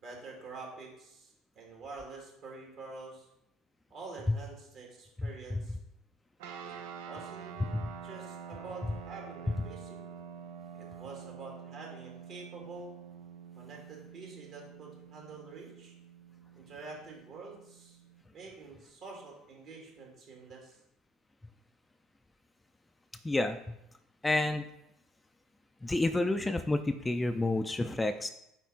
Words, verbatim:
better graphics, and wireless peripherals all enhance the experience. It wasn't just about having the P C, it was about having a capable, connected P C that could handle rich, interactive worlds, making social engagement seamless. Yeah, and the evolution of multiplayer modes reflects